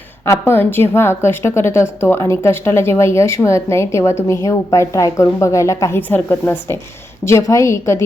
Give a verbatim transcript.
आपण जेव्हा कष्ट करत असतो आणि कष्टाला जेव्हा यश मिळत नाही तेव्हा तुम्ही हे उपाय ट्राय करून बघायला काहीच हरकत नसते. जेव्हाही कधी